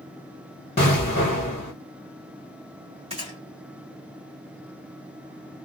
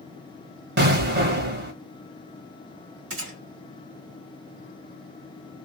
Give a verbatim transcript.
(no speech)